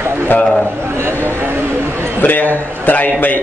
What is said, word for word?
ព្រះត្រៃបិ